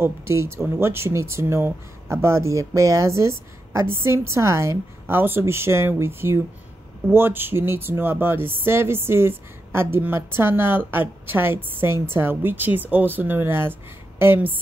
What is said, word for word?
update on what you need to know about the Ekpe houses. At the same time, I'll also be sharing with you what you need to know about the services at the Maternal and Child Center, which is also known as M C